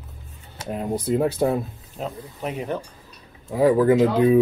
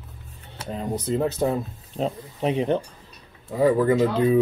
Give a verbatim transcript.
And we'll see you next time. Yep. Thank you. Yep. All right, we're going to do